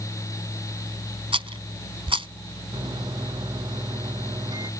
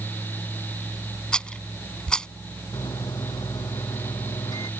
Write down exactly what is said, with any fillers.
(no speech)